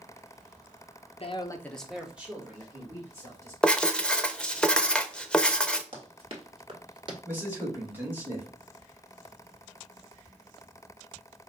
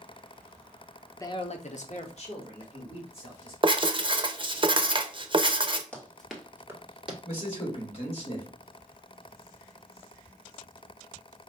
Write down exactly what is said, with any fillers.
They are like the despair of children that can weed itself just... Missus Hoopington sniffed.